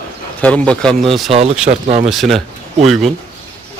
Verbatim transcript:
Tarım Bakanlığı sağlık şartnamesine uygun